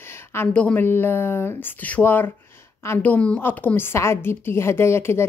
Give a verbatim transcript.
عندهم الاستشوار، عندهم اطقم الساعات دي بتيجي هدايا كده